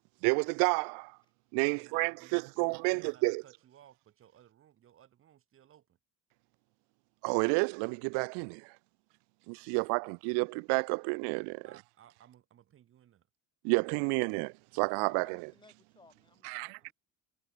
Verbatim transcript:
There was a guy named Francisco Mendez. Cut you off, but your other room, your other room's still open. Oh, it is? Let me get back in there. Let me see if I can get up back up in there then. I, I, I'm going to ping you in there. Yeah, ping me in there so I can hop back in there.